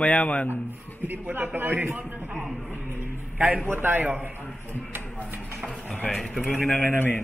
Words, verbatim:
Mayaman. Hindi po totoo yun. Kain po tayo. Okay, ito po yung kinakain namin.